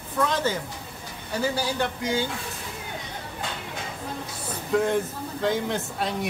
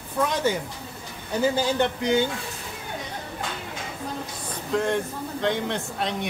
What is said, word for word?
fry them, and then they end up being Spur's famous onions.